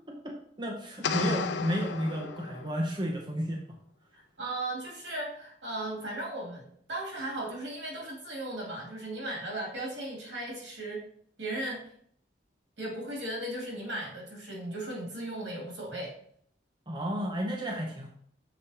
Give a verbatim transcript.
那没有没有那个拐弯税的风险吗？嗯，就是呃，反正我们当时还好，就是因为都是自用的嘛，就是你买了把标签一拆，其实别人也不会觉得那就是你买的，就是你就说你自用的也无所谓。哦，哎，那这样还挺好。